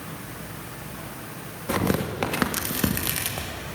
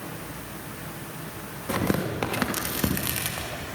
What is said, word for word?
(no speech)